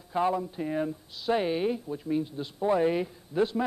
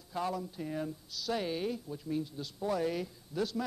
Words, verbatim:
column ten, say, which means display, this